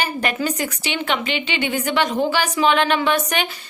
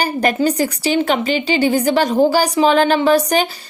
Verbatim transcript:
that mean sixteen completely divisible होगा smaller number से,